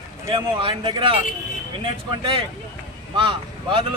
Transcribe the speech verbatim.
మేము ఆయన దగ్గర విన్నర్చుకుంటే మా బాధలు